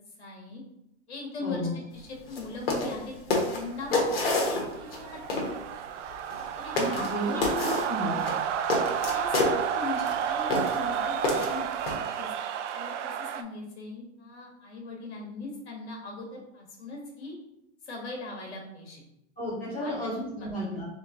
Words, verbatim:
कसं आहे, एक दोन हो. वर्षाची जे मुलं-मुली आहेत ना, त्यांना अरे हं. मला सांगा म्हणजे आई-वडिलांमध्ये कसं नातं असतं? मला कसं सांगायचंय का आई-वडिलांनीच त्यांना अगोदरपासूनच ही सवय लावायला पाहिजे. हो, त्याच्यावर अ, सूचना बालपणापासून. घालतात.